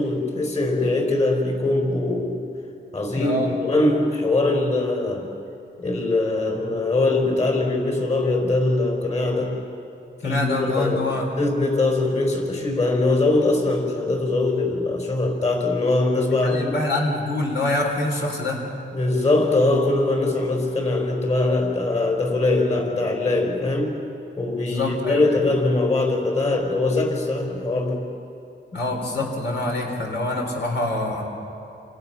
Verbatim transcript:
تحس إن العيال كده في كومبو عظيم. اه. كمان حوار ال ال هو البتاع اللي بيلبسه الأبيض ده، القناع ده، قناع ده اللي هو اللي هو ديزني تاوزن بيكس وتشويه بقى إن هو زود أصلا مشاهداته وزود الشهرة بتاعته، إن هو الناس بقى. بعدين الواحد عنده فضول اللي هو يعرف مين الشخص ده. بالظبط اه، كل بقى الناس عمالة تتخانق على النت بقى، لا ده ده فلان، لا ده علان، فاهم؟ بالظبط وبيعملوا ايوه. تقدم مع بعض، فده هو ذكي الصراحة في الحوار ده. اه بالظبط، الله ينور عليك. فاللي هو انا بصراحه